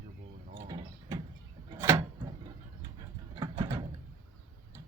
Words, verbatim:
comfortable at all.